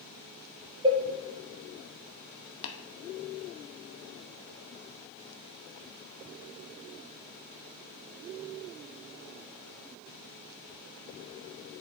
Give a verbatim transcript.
(no speech)